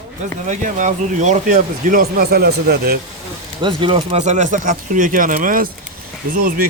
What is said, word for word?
Biz nimaga mavzuni yorityapmiz gilos masalasida deb. Biz gilos masalasida qattiq turib ekanimiz. Biz o'zbek